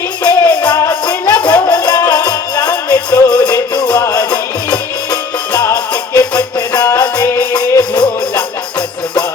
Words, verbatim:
(no speech)